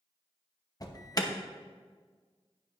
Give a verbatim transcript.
(no speech)